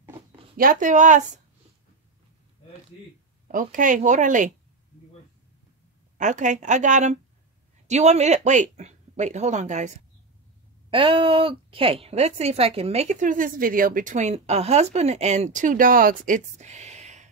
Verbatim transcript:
¿Ya te vas? Eh, sí. Okay, órale. Okay, I got him. Do you want me to... Wait, wait, hold on, guys. Okay, let's see if I can make it through this video between a husband and two dogs. It's...